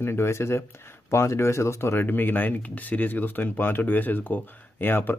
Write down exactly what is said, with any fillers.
Devices है। पांच devices दोस्तों रेडमी की नाइन सीरीज के दोस्तों इन पांचों डिवाइसेज को यहाँ पर